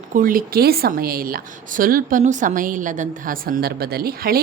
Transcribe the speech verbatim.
ಕೂಡಲಿಕ್ಕೇ ಸಮಯ ಇಲ್ಲ, ಸ್ವಲ್ಪನೂ ಸಮಯ ಇಲ್ಲದಂತಹ ಸಂದರ್ಭದಲ್ಲಿ ಹಳೆ